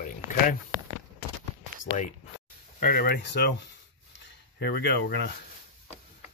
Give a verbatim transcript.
Okay, it's late. All right, everybody, so here we go. We're gonna